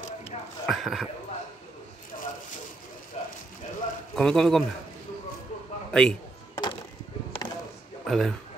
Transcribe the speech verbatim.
come come come. Ahí. A ver.